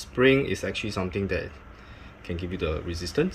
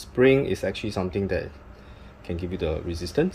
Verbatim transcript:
spring is actually something that can give you the resistance.